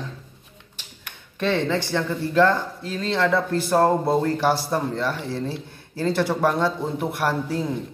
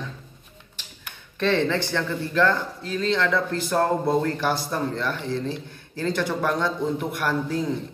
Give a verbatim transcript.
Oke, next yang ketiga, ini ada pisau Bowie custom ya. Ini ini cocok banget untuk hunting